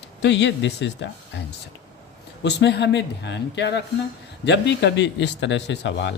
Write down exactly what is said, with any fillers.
तो ये this is the answer. उसमें हमें ध्यान क्या रखना, जब भी कभी इस तरह से सवाल